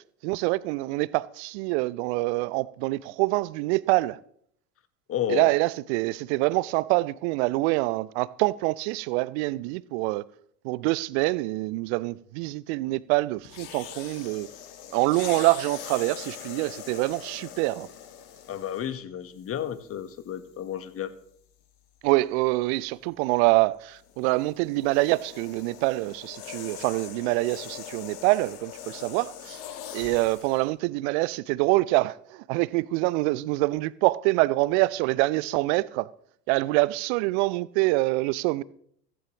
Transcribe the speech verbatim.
Sinon, c'est vrai qu'on on est parti dans, le, en, dans les provinces du Népal. Oh. Et là, et là c'était, c'était vraiment sympa. Du coup, on a loué un, un temple entier sur Airbnb pour, euh, pour deux semaines et nous avons visité le Népal de fond en comble, euh, en long, en large et en travers, si je puis dire. Et c'était vraiment super. Ah bah oui, j'imagine bien que ça, ça doit être vraiment génial. Oui, euh, oui, surtout pendant la, pendant la montée de l'Himalaya, parce que le Népal se situe, enfin le- l'Himalaya se situe au Népal, comme tu peux le savoir. Et euh, pendant la montée de l'Himalaya, c'était drôle car avec mes cousins, nous, nous avons dû porter ma grand-mère sur les derniers cent mètres, car elle voulait absolument monter euh, le sommet.